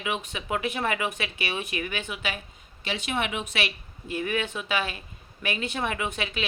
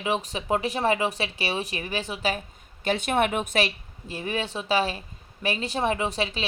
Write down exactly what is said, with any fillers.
hydroxide potassium hydroxide के O H ये भी बेस होता है, कैल्शियम हाइड्रोक्साइड ये भी बेस होता है, मैग्नीशियम हाइड्रोक्साइड के लिए